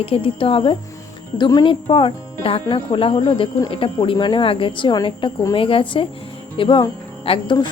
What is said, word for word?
রেখে দিতে হবে। দু মিনিট পর ঢাকনা খোলা হলো, দেখুন এটা পরিমাণেও আগের চেয়ে অনেকটা কমে গেছে এবং একদম